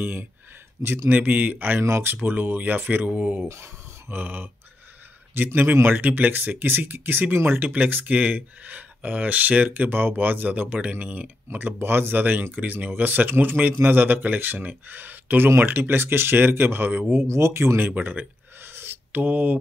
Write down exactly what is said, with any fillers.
जितने भी आइनॉक्स बोलो या फिर वो जितने भी मल्टीप्लेक्स है, किसी किसी भी मल्टीप्लेक्स के शेयर के भाव बहुत ज़्यादा बढ़े नहीं है, मतलब बहुत ज़्यादा इंक्रीज़ नहीं होगा। सचमुच में इतना ज़्यादा कलेक्शन है तो जो मल्टीप्लेक्स के शेयर के भाव है वो वो क्यों नहीं बढ़ रहे। तो